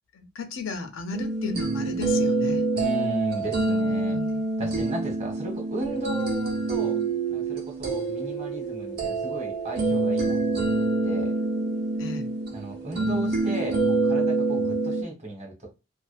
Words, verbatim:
価値が上がるっていうのは稀ですよね。うーん、ですね。うん。だし、なんていうんですか、それこ運動と、なんかそれこそミニマリズムみたいなすごい相性がいいなって思って、ええ。あの、運動して、こう体がこうグッドシェイプになると